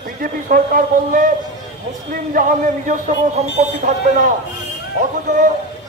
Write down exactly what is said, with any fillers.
BJP সরকার বলল মুসলিম জাহানের নিজস্ব কোনো সম্পত্তি থাকবে না, অথচ